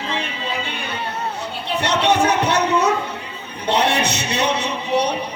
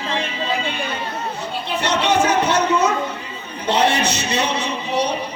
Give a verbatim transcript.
ফাল্গুন বাড়ির স্নেহ